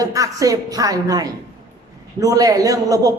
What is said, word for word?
อักเสบภายในดูแลเรื่องระบบ